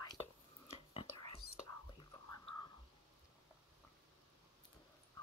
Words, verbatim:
and the rest I'll leave for my mom.